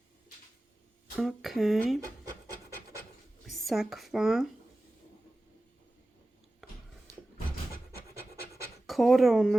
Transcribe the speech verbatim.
Okej. Okay. Sakwa. Korona.